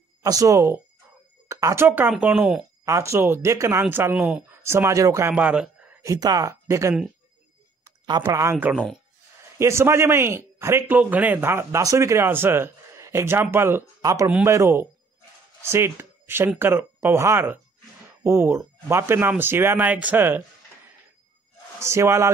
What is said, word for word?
असो आचो काम करणो आचो देखन आंग चालनो समाजेरो कांबार हिता देखन आपण आंग करणो ये समाज में हरेक लोग घणे दासो भी कर्या छे। एग्जाम्पल आपण मुंबई रो सेठ शंकर पवार और बापे नाम सेवा नायक छे सेवालाल